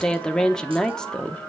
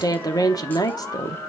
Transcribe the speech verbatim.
Stay at the ranch at nights, though.